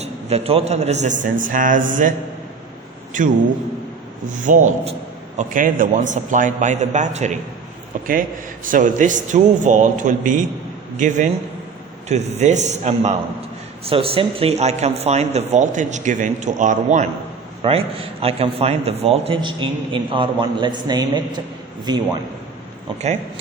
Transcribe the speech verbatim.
the total resistance has two volt, okay, the one supplied by the battery. Okay, so this two volt will be given to this amount. So simply I can find the voltage given to R one, right? I can find the voltage in, in R one, let's name it V one, okay?